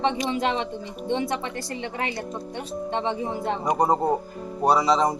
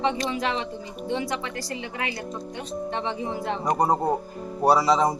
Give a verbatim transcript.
डबा घेऊन जावा तुम्ही. दोन चपात्या शिल्लक राहिल्यात फक्त. डबा घेऊन जावा. नको नको पोरांना राहून